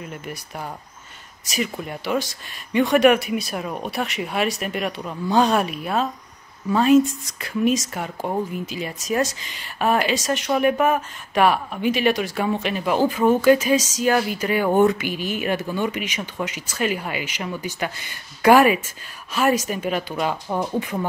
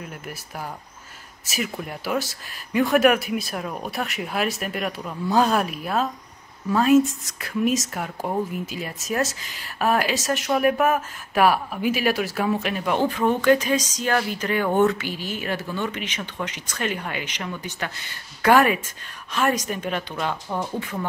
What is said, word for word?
ელემენტს და ცირკულატორს, მიუხედავად იმისა, რომ ოთახში ჰაერის ტემპერატურა მაღალია, მაინც ქმნის გარკვეულ ვენტილაციას. ეს საშუალება და ვენტილატორის გამოყენება უფრო უკეთესია ვიდრე ორპირი, რადგან ორპირის შემთხვევაში ცხელი ჰაერი შემოდის და გარეთ ჰაერის ტემპერატურა უფრო